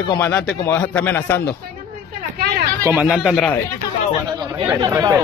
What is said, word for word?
Comandante, como vas a estar amenazando. Comandante Andrade.